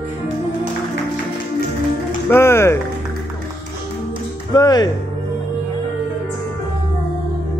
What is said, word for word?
Hey! Hey!